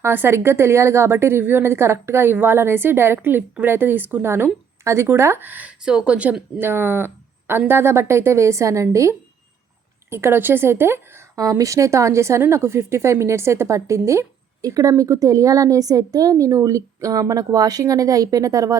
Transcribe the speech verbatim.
సరిగ్గా తెలియాలి కాబట్టి రివ్యూ అనేది కరెక్ట్గా ఇవ్వాలనేసి డైరెక్ట్ లిక్విడ్ అయితే తీసుకున్నాను. అది కూడా సో కొంచెం అందాద బట్టి అయితే వేసానండి. ఇక్కడ వచ్చేసి అయితే మిషన్ అయితే ఆన్ చేశాను. నాకు ఫిఫ్టీ ఫైవ్ మినిట్స్ అయితే పట్టింది. ఇక్కడ మీకు తెలియాలనేసి అయితే నేను లిక్ మనకు వాషింగ్ అనేది అయిపోయిన తర్వాత